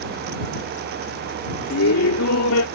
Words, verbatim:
Et